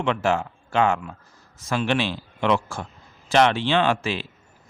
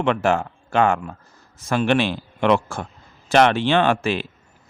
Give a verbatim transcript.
ਵੱਡਾ ਕਾਰਨ ਸੰਘਣੇ ਰੁੱਖ, ਝਾੜੀਆਂ ਅਤੇ